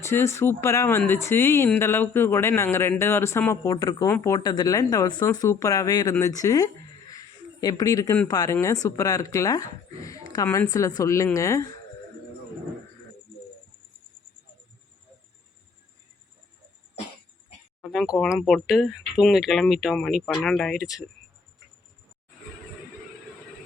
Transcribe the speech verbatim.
சூப்பராக வந்துச்சு. இந்த அளவுக்கு கூட நாங்கள் ரெண்டு வருஷமாக போட்டிருக்கோம், போட்டதில்லை. இந்த வருஷம் சூப்பராகவே இருந்துச்சு. எப்படி இருக்குன்னு பாருங்கள். சூப்பராக இருக்குல்ல? கமெண்ட்ஸில் சொல்லுங்கள். அதான் கோலம் போட்டு தூங்க கிளம்பிட்டோம். மணி பன்னெண்டு ஆயிடுச்சு.